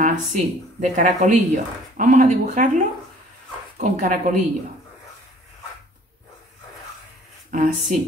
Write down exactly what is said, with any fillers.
Así, de caracolillo. Vamos a dibujarlo con caracolillo. Así.